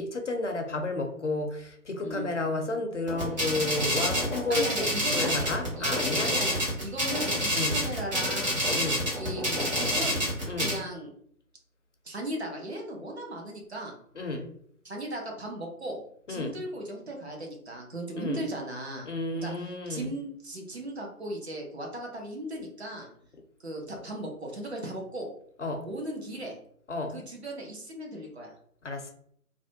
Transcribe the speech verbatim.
첫째 날에 밥을 먹고 비쿠 카메라와 썬드러그와 홍보 행사를 하나? 아, 아니야? 이거는 비쿠 카메라랑 이 그냥 다니다가 얘는 워낙 많으니까 음. 다니다가 밥 먹고 짐 음. 들고 이제 호텔 가야 되니까 그건 좀 음. 힘들잖아. 음. 그러니까 짐, 짐, 짐 갖고 이제 왔다 갔다 하기 힘드니까 그 밥 먹고 저녁까지 다 먹고 어. 오는 길에 어. 그 주변에 있으면 들릴 거야. 알았어.